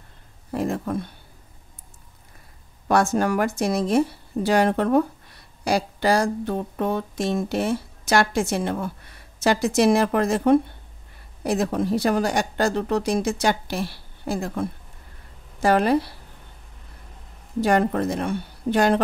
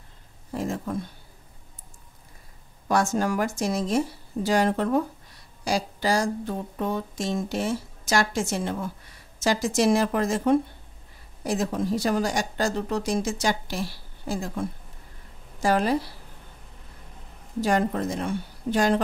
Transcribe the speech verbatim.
এই দেখুন পাঁচ নাম্বার চেনে গিয়ে জয়েন করব। একটা দুটো তিনটে চারটে চেন নেব। চারটে চেন নেওয়ার পরে দেখুন এই দেখুন হিসাব মতো একটা দুটো তিনটে চারটে, এই দেখুন তাহলে জয়েন করে দিলাম। জয়েন